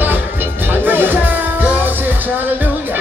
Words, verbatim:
Hallelujah.